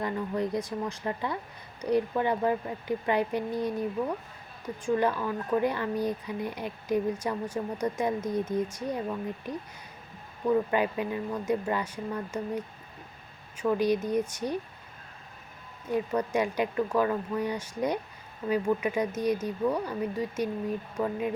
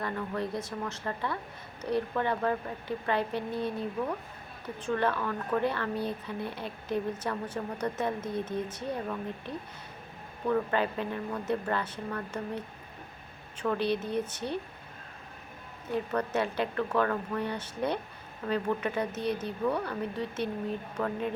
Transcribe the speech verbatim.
লাগানো হয়ে গেছে মশলাটা। তো এরপর আবার একটি ফ্রাই প্যান নিয়ে নিব। তো চুলা অন করে আমি এখানে এক টেবিল চামচের মতো তেল দিয়ে দিয়েছি এবং এটি পুরো ফ্রাই প্যানের মধ্যে ব্রাশের মাধ্যমে ছড়িয়ে দিয়েছি। এরপর তেলটা একটু গরম হয়ে আসলে আমি ভুট্টাটা দিয়ে দিব। আমি দুই তিন মিনিট পর